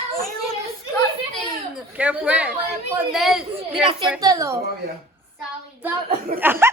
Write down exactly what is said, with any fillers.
¿Qué fue? Voy a poner, mira, siéntelo.